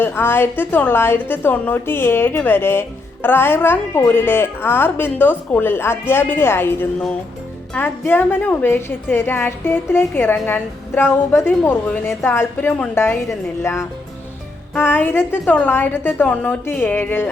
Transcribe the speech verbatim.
ആയിരത്തി തൊള്ളായിരത്തി തൊണ്ണൂറ്റി ഏഴ് വരെ റായ്റങ്പൂരിലെ ആർ ബിന്ദോ സ്കൂളിൽ അധ്യാപികയായിരുന്നു. അധ്യാപനം ഉപേക്ഷിച്ച് രാഷ്ട്രീയത്തിലേക്ക് ഇറങ്ങാൻ ദ്രൗപദി മുർമുവിന് താല്പര്യമുണ്ടായിരുന്നില്ല. ആയിരത്തി തൊള്ളായിരത്തി തൊണ്ണൂറ്റി ഏഴിൽ